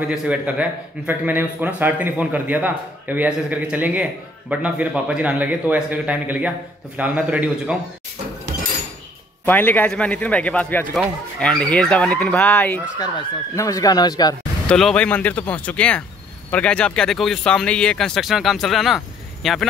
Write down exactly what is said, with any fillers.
देर से वेट कर रहा है। इनफैक्ट मैंने उसको ना साढ़े तीन ही फोन कर दिया था कि भैया ऐसे ऐसे करके चलेंगे, बट ना फिर पापा जी आने लगे तो ऐसे करके टाइम निकल गया। तो फिलहाल मैं तो रेडी हो चुका हूँ। फाइनली गाइस मैं नितिन भाई के पास भी आ चुका हूँ and he is the Nitin भाई। नमस्कार भाई साहब। नमस्कार नमस्कार। तो लो भाई मंदिर तो पहुँच चुके हैं, पर गाइस आप क्या देखोगे जो सामने ये कंस्ट्रक्शन का काम चल रहा है ना, यहाँ पे ना